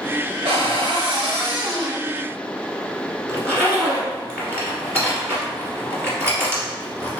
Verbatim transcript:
(no speech)